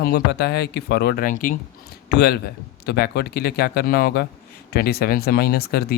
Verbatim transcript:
हमको पता है कि फॉरवर्ड रैंकिंग ट्वेल्व है, तो बैकवर्ड के लिए क्या करना होगा, ट्वेंटी सेवन से माइनस कर दिया।